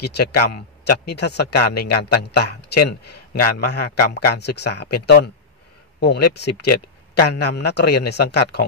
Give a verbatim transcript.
กิจกรรมจัดนิทรรศการในงานต่างๆเช่นงานมหกรรมการศึกษาเป็นต้นวงเล็บสิบเจ็ดการนำนักเรียนในสังกัดของ